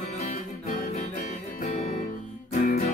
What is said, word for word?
(no speech)